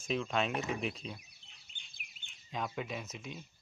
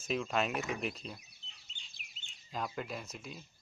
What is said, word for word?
से ही उठाएंगे तो देखिए यहाँ पे डेंसिटी